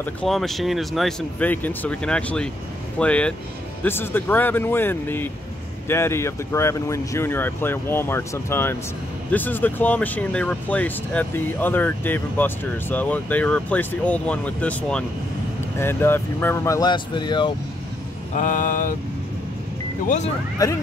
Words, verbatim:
The claw machine is nice and vacant, so we can actually play it. This is the Grab and Win, the daddy of the Grab and Win Junior I play at Walmart sometimes. This is the claw machine they replaced at the other Dave and Buster's. Uh, they replaced the old one with this one. And uh, if you remember my last video, uh, it wasn't, I didn't